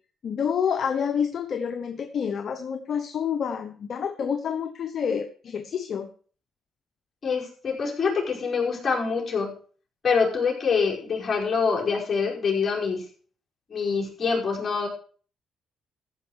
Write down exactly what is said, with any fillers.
Yo había visto anteriormente que llegabas mucho a Zumba, ¿ya no te gusta mucho ese ejercicio? Este, pues fíjate que sí me gusta mucho, pero tuve que dejarlo de hacer debido a mis, mis tiempos, ¿no?